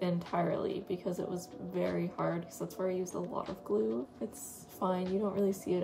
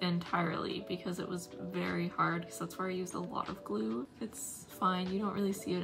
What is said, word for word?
entirely because it was very hard, because that's where I used a lot of glue. It's fine, you don't really see it